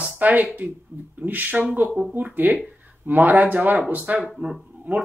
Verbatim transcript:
রাস্তায় একটি নিঃসঙ্গ কুকুরকে মারা যাওয়ার অবস্থায়